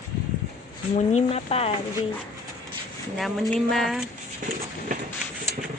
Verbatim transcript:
Munima pari. Na munima.